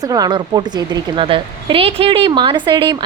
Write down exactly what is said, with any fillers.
ാണ് റിപ്പോർട്ട് ചെയ്തിരിക്കുന്നത്. രേഖയുടെയും മാനസയുടെയും